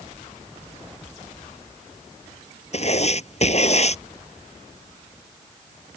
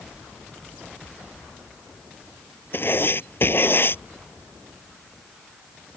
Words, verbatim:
(no speech)